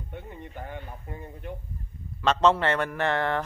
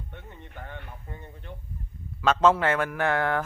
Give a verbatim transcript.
Tướng như tạ lọc nha cô chú. Mặt bông này mình